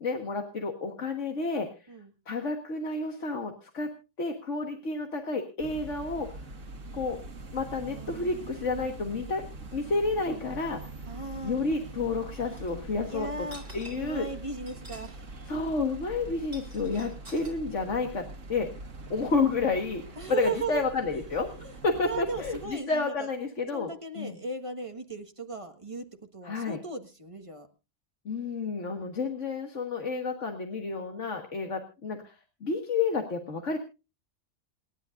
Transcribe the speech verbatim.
ね、もらってるお金で、うん。多額な予算を使ってクオリティの高い映画を、こう、またネットフリックスじゃないと見た見せれないから、ああ。より登録者数を増やいや、そうとっていう、うまいビジネスだ。そう、うまいビジネスをやってるんじゃないかって思うぐらい、ま、だから実際はわかんないですよ。いや、でもすご実いね、なんか、際はわかんないんですけそんだど、けね、うん。映画ね、見てる人が言うってことは相はい。当ですよね、じゃあ。うーん、あの、全然その映画館で見るような映画なんか B 級映画ってやっぱ分かれ